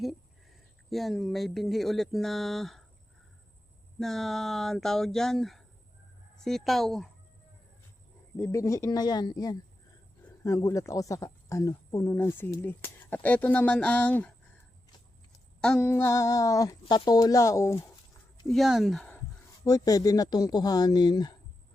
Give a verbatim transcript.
Yan, may binhi ulit na na ang tawag dyan, sitaw. Bibinhiin na yan. Yan. Nagulat ako sa ano, puno ng sili. At eto naman ang ang uh, patola. Oh. Yan. Uy, pwede na tong kuhanin.